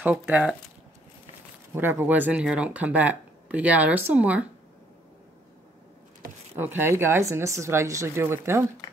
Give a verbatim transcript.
Hope that whatever was in here don't come back. But yeah, there's some more. Okay, guys, and this is what I usually do with them.